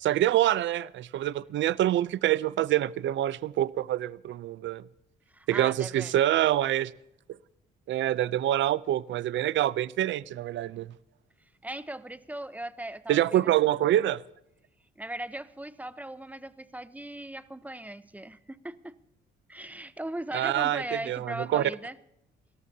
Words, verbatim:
Só que demora, né? Acho que pra fazer, nem é todo mundo que pede pra fazer, né? Porque demora acho que um pouco pra fazer pra todo mundo, né? Tem que dar ah, uma subscrição, aí... É, deve demorar um pouco, mas é bem legal, bem diferente, na verdade, né? É, então, por isso que eu, eu até... Eu Você já foi pra alguma corrida? Na verdade, eu fui só pra uma, mas eu fui só de acompanhante. eu fui só de ah, acompanhante entendeu, pra uma corrida.